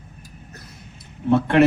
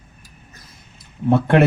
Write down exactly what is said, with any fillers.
ಮಕ್ಕಳಿಗೆ